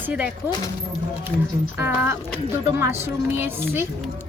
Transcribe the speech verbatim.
দেখো দুটো মাশরুম নিয়ে এসেছি,